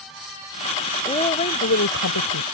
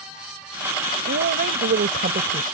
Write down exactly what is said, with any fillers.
Oh, wait, a little competition.